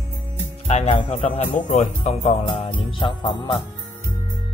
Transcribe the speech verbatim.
hai nghìn không trăm hai mươi mốt rồi, không còn là những sản phẩm mà